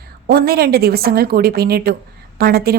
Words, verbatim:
ഒന്ന് രണ്ട് ദിവസങ്ങൾ കൂടി പിന്നിട്ടു. പണത്തിന്